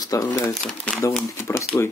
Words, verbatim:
Вставляется в довольно-таки простой